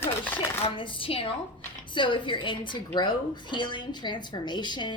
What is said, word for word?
post shit on this channel. So if you're into growth, healing, transformation,